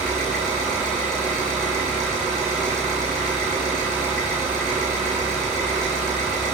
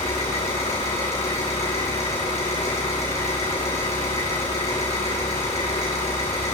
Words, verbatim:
(no speech)